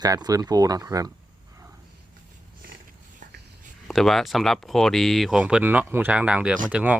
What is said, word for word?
การฟื้นฟูเนาะทุกท่านแต่ว่าสำหรับข้อดีของเพิ่นเนาะหูช้างด่างเหลืองมันจะงอก